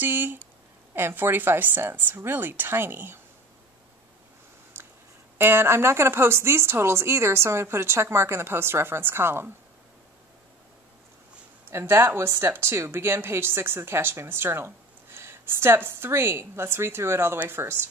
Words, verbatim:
fifty and forty-five cents. Really tiny. And I'm not going to post these totals either, so I'm going to put a check mark in the post reference column. And that was step two, begin page six of the Cash Payments Journal. Step three, let's read through it all the way first.